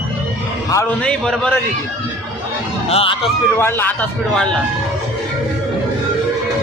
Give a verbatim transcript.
हळू नाही, बरोबरच येते. हा आता स्पीड वाढला, आता स्पीड वाढला.